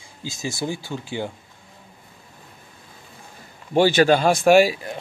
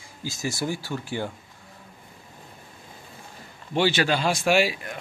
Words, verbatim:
استحصالی ترکیه با ایجاد هست